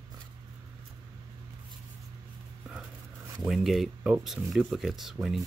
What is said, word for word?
Wingate. Oh, some duplicates waiting